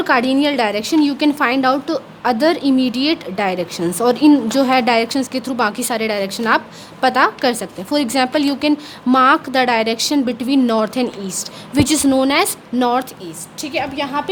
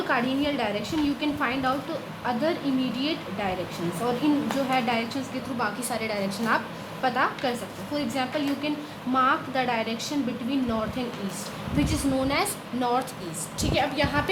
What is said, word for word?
कार्डिनियल direction you can find out other immediate directions, और इन जो है डायरेक्शंस के थ्रू बाकी सारे डायरेक्शन आप पता कर सकते हैं. For example you can mark the direction between north and east which is known as north east. ठीक है, अब यहाँ पे